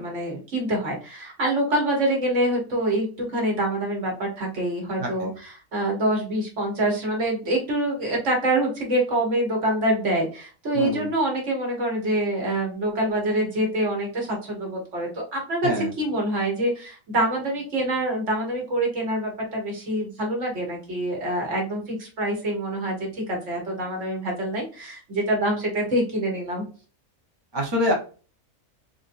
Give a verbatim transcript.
মানে কিনতে হয়। আর লোকাল বাজারে গেলে হয়তো একটুখানি দামাদামির ব্যাপার থাকেই। হয়তো থাকে। আ দশ, বিশ, পঞ্চাশ মানে একটু এ টাকার হচ্ছে গিয়ে কমে দোকানদার দেয়। তো হুম, হুম। এইজন্য অনেকে মনে করে যে আ লোকাল বাজারে যেতে অনেকটা স্বাচ্ছন্দ্য বোধ করে। তো আপনার কাছে হ্যাঁ। কি মনে হয় যে দামাদামি কেনার দামাদামি করে কেনার ব্যাপারটা বেশি ভালো লাগে নাকি আ একদম ফিক্সড প্রাইস এই মনে হয় যে ঠিক আছে এত দামাদামি ভেজাল নাই। যেটা দাম সেটাতেই কিনে নিলাম? আসলে